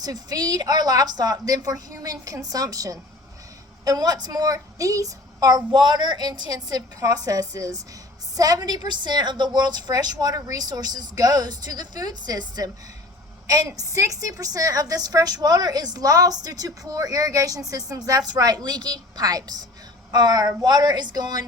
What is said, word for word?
to feed our livestock than for human consumption. And what's more, these are water-intensive processes. seventy percent of the world's freshwater resources goes to the food system, and sixty percent of this fresh water is lost due to poor irrigation systems. That's right, leaky pipes. Our water is going